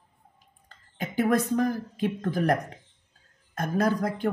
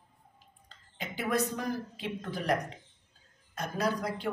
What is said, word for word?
Active वॉइसमा keep to the left. आज्ञार्थ वाक्य